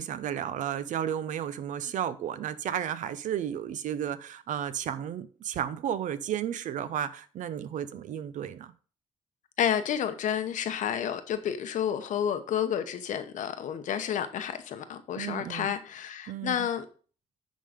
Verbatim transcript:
想再聊了，交流没有什么效果，那家人还是有一些个呃强强迫或者坚持的话，那你会怎么应对呢？哎呀，这种真是还有，就比如说我和我哥哥之间的，我们家是两个孩子嘛，我是嗯嗯二胎。嗯那